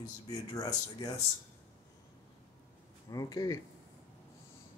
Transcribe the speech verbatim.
needs to be addressed, I guess. Okay.